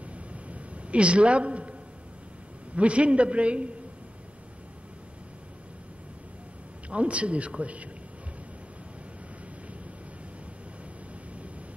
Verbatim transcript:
is love within the brain? Answer this question.